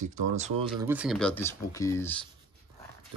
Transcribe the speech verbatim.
Dick Dinosaurs. And the good thing about this book is